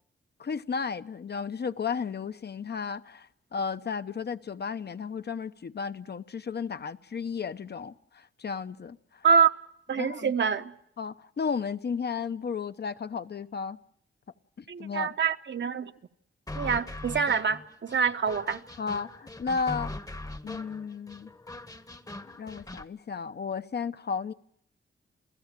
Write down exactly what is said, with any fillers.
Quiz Night，你知道吗？就是国外很流行，它呃，在比如说在酒吧里面，它会专门举办这种知识问答之夜这种这样子。啊，我很喜欢。哦，那我们今天不如再来考考对方，考可以呀，怎么样？当然可以，没问题。可以呀，你先来吧，你先来考我吧。好啊，那嗯，让我想一想，我先考你。